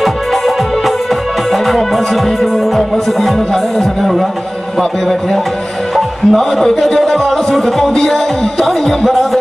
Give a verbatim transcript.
मोहम्मद सदीक मोहम्मद सदीक में सारे ने सुना होगा बाबे बैठे ना तो के जो वाल सूट पाउंदी है चाणी अंबरां